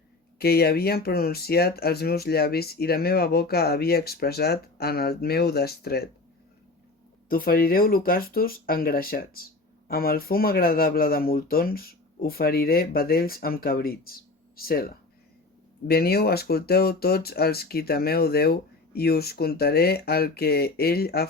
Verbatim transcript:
que hi havien pronunciat els meus llavis i la meva boca havia expressat en el meu destret. T'oferiré holocaustos engreixats. Amb el fum agradable de moltons, oferiré vedells amb cabrits. Sela. Veniu, escolteu tots els qui temeu Déu, i us contaré el que ell ha